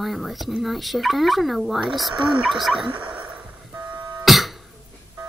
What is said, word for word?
I am working a night shift and I don't know why I just spawned just then.